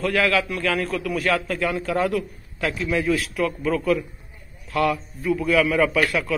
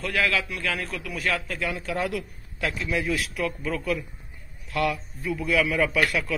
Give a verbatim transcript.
हो जाएगा आत्मज्ञानी को, तो मुझे आत्मज्ञान करा दो ताकि मैं जो स्टॉक ब्रोकर था डूब गया, मेरा पैसा